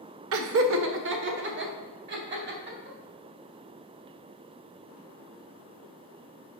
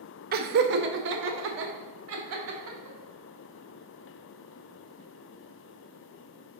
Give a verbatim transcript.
(no speech)